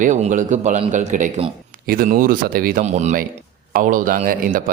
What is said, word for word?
உங்களுக்கு பலன்கள் கிடைக்கும். இது நூறு சதவீதம் உண்மை. அவ்வளவுதாங்க இந்த